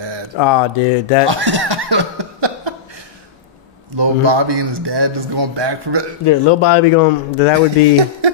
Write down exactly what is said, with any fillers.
Oh, dude, that Lil Bobby and his dad just going back from it. Dude, Lil Bobby going. That would be.